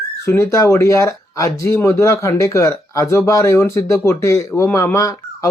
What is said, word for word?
सुनीता वडियार, आजी मधुरा खांडेकर, आजोबा रेवणसिद्ध कोठे व मामा